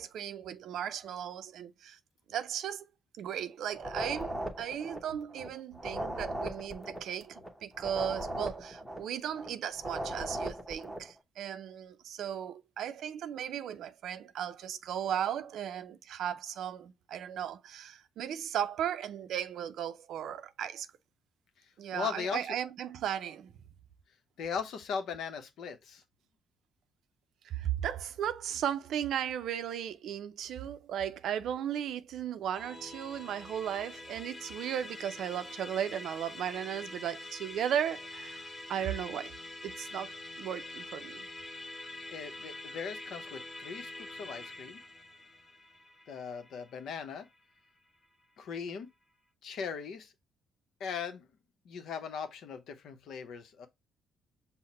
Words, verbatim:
cream with marshmallows, and that's just great. Like I I don't even think that we need the cake because well, we don't eat as much as you think. Um, so I think that maybe with my friend I'll just go out and have some, I don't know, maybe supper and then we'll go for ice cream. Yeah, Well, I, they I, also I'm, I'm planning. they also sell banana splits. That's not something I really into. Like I've only eaten one or two in my whole life, and it's weird because I love chocolate and I love bananas, but like together, I don't know why. It's not working for me. It, it, theirs comes with three scoops of ice cream, the the banana, cream, cherries, and you have an option of different flavors. Uh,